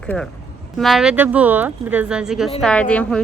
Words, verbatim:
Merve de bu. Biraz önce gösterdiğim huy